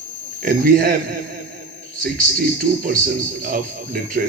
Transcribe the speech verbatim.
And we have sixty-two percent of literacy.